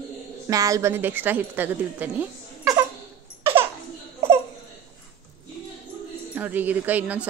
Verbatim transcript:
ಮ್ಯಾಲೆ ಬಂದಿದ್ದು ಎಕ್ಸ್ಟ್ರಾ ಹಿಟ್ಟು ತೆಗೆದಿರ್ತೇನೆ ನೋಡ್ರಿ. ಇದಕ್ಕೆ ಇನ್ನೊಂದು